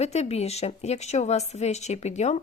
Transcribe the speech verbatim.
Робити більше. Якщо у вас вищий підйом,